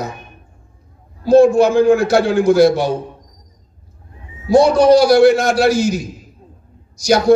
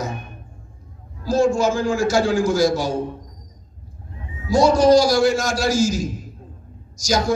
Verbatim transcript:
Mundu amenywo ni kanyoni muthemba u. Mundu wothe wina dalili cia